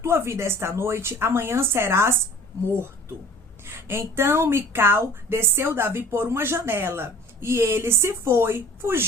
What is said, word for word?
tua vida esta noite, amanhã serás morto. Então Mical desceu Davi por uma janela, e ele se foi, fugiu.